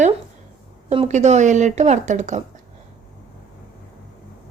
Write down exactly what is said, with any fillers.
നമുക്കിത് ഓയിലിട്ട് വറുത്തെടുക്കാം.